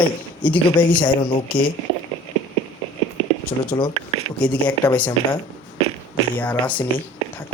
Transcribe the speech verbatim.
এদিকে পেয়ে গেছি আয়রন। ওকে চলো চলো। ওকে এদিকে একটা পাইছি আমরা, এই আর আসেনি।